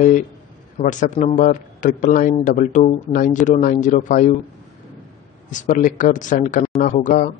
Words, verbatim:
WhatsApp number triple nine double two nine zero nine zero five, इस पर लिखकर send करना होगा।